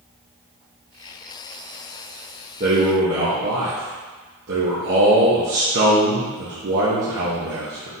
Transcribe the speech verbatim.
They were without life. They were all of stone as white as alabaster.